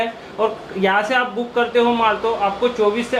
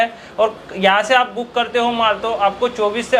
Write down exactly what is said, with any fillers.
और यहाँ से आप बुक करते हो माल तो आपको चौबीस से